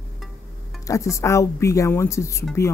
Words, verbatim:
That is how big I want it to be